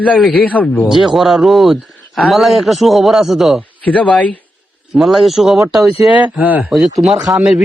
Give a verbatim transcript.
লাগলে কি খাবো যে করা রোদ তোমার লাগে একটা সুখবর আছে তো কিটা ভাই তোমার লাগে সুখবরটা হইছে ওই যে তোমার খামের